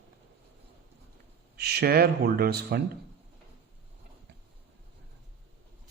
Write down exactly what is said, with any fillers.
share holders fund,